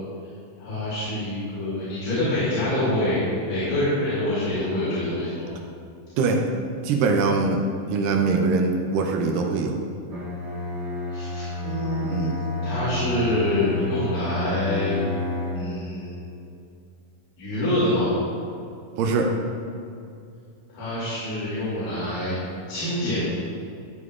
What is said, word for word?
它是一个你觉得每家都会每个人卧室里都会有这个东西吗？对，基本上应该每个人卧室里都会有。嗯，它是用来嗯娱乐的吗？不是，它是用来清洁。